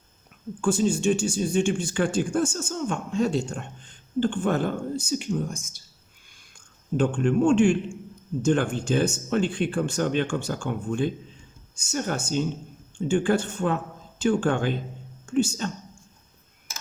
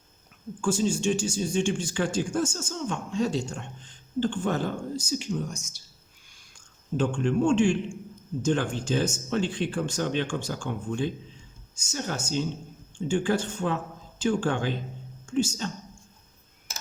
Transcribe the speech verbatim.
كوسين إكس دو إكس دو بلس كات إكس ça s'en va هذه تروح. Donc voilà ce qui me reste. Donc le module de la vitesse, on l'écrit comme ça, bien comme ça, comme vous voulez, c'est racine de quatre fois t au carré plus un.